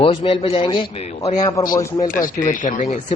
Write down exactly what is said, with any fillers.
Voice mail पे जाएंगे और यहाँ पर वॉइस मेल को एक्टिवेट कर देंगे।